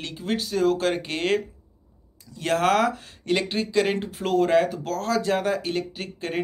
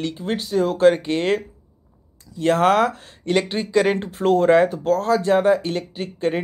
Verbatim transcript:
liquid से होकर के यहाँ इलेक्ट्रिक करंट फ्लो हो रहा है, तो बहुत ज़्यादा इलेक्ट्रिक करंट